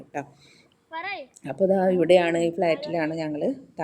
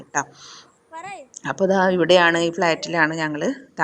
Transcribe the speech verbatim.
കേട്ടോ. അപ്പോൾ ഇതാ ഇവിടെയാണ്, ഈ ഫ്ലാറ്റിലാണ് ഞങ്ങൾ